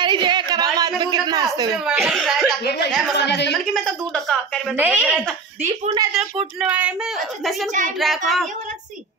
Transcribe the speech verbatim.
जो है करामात में कितना हंसते हुए मैं तो दूध नहीं दीपू ने तो कूटने वाले में लहसुन कूट रहा था।